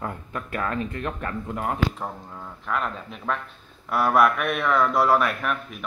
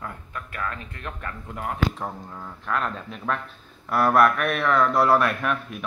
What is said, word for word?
Rồi, tất cả những cái góc cạnh của nó thì còn khá là đẹp nha các bác. À, và cái đôi loa này ha thì